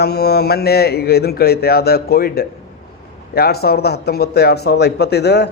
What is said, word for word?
ನಮ್ಮ ಮೊನ್ನೆ ಈಗ ಇದನ್ನು ಕಳೀತೆ ಯಾವ್ದು ಕೋವಿಡ್ ಎರಡು ಸಾವಿರದ ಹತ್ತೊಂಬತ್ತು ಎರಡು ಸಾವಿರದ ಇಪ್ಪತ್ತೈದು